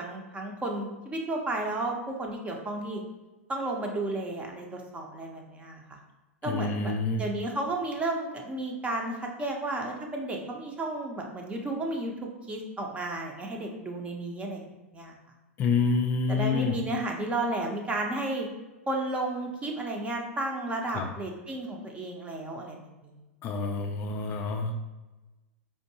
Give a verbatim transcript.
ทั้งทั้งคนชีวิตทั่วไปแล้วผู้คนที่เกี่ยวข้องที่ต้องลงมาดูแลอะไรตรวจสอบอะไรแบบเนี้ยอะค่ะก็อืเหมือนแบบเดี๋ยวนี้มเขาก็มีเริ่มกมีการคัดแยกว่าเออถ้าเป็นเด็กเขามีช่องแบบเหมือนยูทูบก็มี YouTube Kids ออกมาอย่างเงี้ยให้เด็กดูในนี้อะไรอย่างเงี้ยค่ะอืจะได้ไม่มีเนื้อมหาที่ล่อแหลมมีการให้คนลงคลิปอะไรอย่างเงี้ยตั้งระดับเรตครับ ติงของตัวเองแล้วอะไรแบบนี้อ๋อ